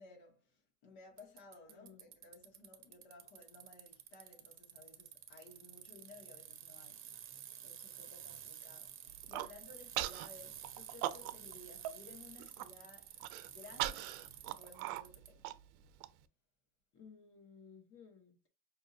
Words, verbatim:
Pero me ha pasado, ¿no? Mm. Que a veces uno, yo trabajo de nómada digital, entonces a veces hay mucho dinero y a veces no hay. Es un poco complicado. Y hablando de ciudades, ¿tú qué preferirías? ¿Vivir en una ciudad grande o en una ciudad pequeña? Mm-hmm.